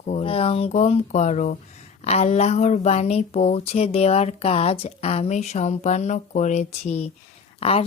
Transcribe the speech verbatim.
সঙ্গম করো। আল্লাহর বাণী পৌঁছে দেওয়ার কাজ আমি সম্পন্ন করেছি। আর